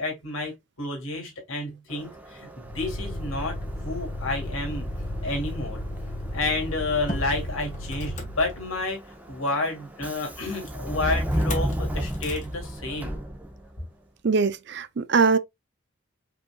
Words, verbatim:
at my closest and think this is not who I am anymore. And uh, like I changed, but my ward, uh, wardrobe stayed the same. Yes, uh,